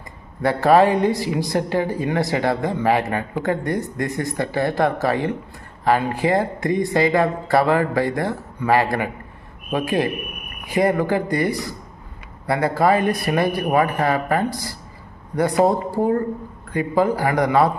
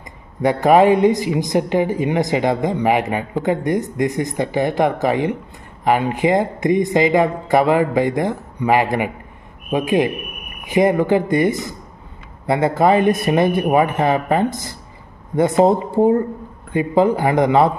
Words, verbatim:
The coil is inserted inner side of the magnet. Look at this. This is the stator coil, and here three sides are covered by the magnet. Okay. Here look at this. When the coil is energized, what happens? The south pole repel and the north